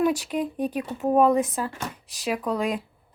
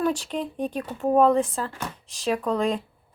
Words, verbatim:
сумочки, які купувалися ще коли